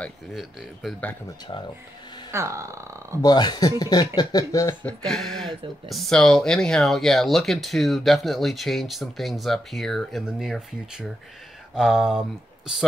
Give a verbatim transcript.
Like good, dude. Put it back on the child. Oh. But she's got her eyes open. So anyhow, yeah, looking to definitely change some things up here in the near future. Um, so